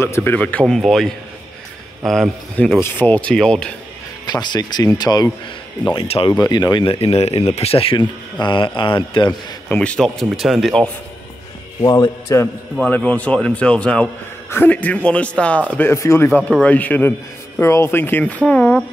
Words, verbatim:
Looked a bit of a convoy. Um, I think there was forty odd classics in tow, not in tow, but you know, in the in the in the procession. Uh, and um, and we stopped and we turned it off while it um, while everyone sorted themselves out, and it didn't want to start. A bit of fuel evaporation, and we were all thinking, hmm.